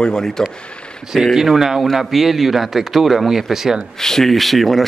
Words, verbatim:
Muy bonito. Sí, eh, tiene una, una piel y una textura muy especial. Sí, sí, bueno,